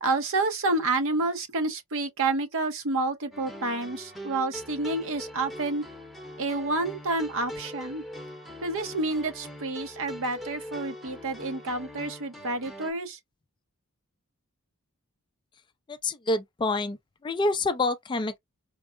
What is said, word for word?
Also, some animals can spray chemicals multiple times, while stinging is often a one time option. Could this mean that sprays are better for repeated encounters with predators? That's a good point. Reusable chemi-